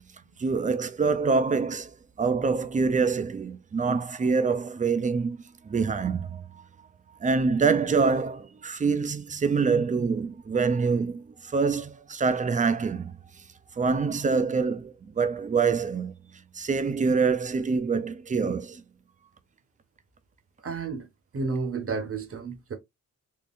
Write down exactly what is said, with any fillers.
You explore topics out of curiosity, not fear of failing behind. And that joy feels similar to when you first started hacking. One circle but wiser. Same curiosity but chaos. And you know, with that wisdom, your